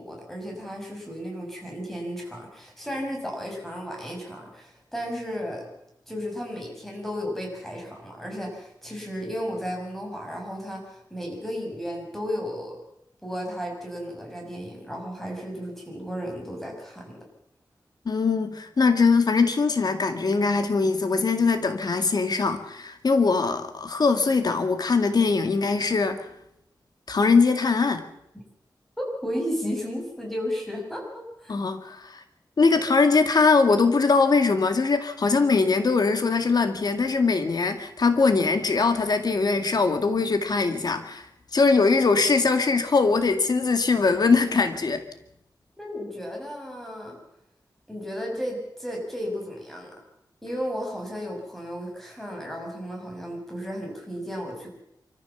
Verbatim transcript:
多的，而且它是属于那种全天场，虽然是早一场晚一场，但是就是它每天都有被排场嘛，而且其实因为我在温哥华，然后它每一个影院都有播它这个哪吒电影，然后还是就是挺多人都在看的。嗯，那真，反正听起来感觉应该还挺有意思。我现在就在等它线上，因为我贺岁档我看的电影应该是《唐人街探案》回洗生死就是，啊，那个《唐人街探案》我都不知道为什么，就是好像每年都有人说它是烂片，但是每年它过年只要它在电影院上，我都会去看一下，就是有一种是香是臭，我得亲自去闻闻的感觉。那你觉得你觉得这这这一部怎么样啊？因为我好像有朋友看了，然后他们好像不是很推荐我去